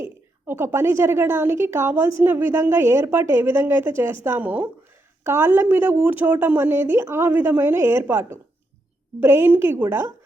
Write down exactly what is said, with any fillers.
ఒక పని జరగడానికి కావాల్సిన విధంగా ఏర్పాటు ఏ విధంగా అయితే చేస్తామో కాళ్ళ మీద కూర్చోవటం అనేది ఆ విధమైన ఏర్పాటు. బ్రెయిన్కి కూడా